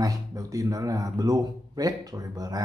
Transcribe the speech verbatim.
này đầu tiên đó là blue, red rồi brown.